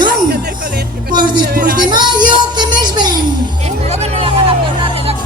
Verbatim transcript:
Pues después de mayo, ¿qué mes ven?